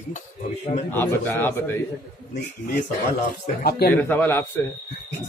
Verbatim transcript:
भविष्य में आप बताएं आप बताइए नहीं ये सवाल आपसे है। मेरा सवाल आपसे है।